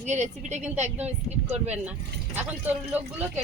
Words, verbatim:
আজকে রেসিপিটা কিন্তু একদম স্কিপ করবেন না। এখন তরুণ লোকগুলো